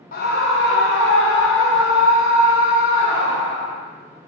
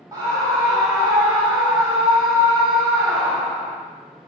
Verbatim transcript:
(no speech)